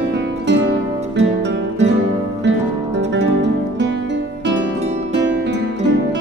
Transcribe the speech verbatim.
(no speech)